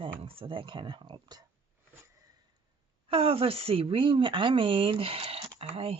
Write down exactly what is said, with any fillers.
thing, so that kind of helped. Oh, let's see. We I made I